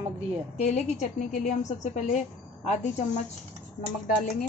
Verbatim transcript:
सामग्री है। केले की चटनी के लिए हम सबसे पहले आधी चम्मच नमक डालेंगे,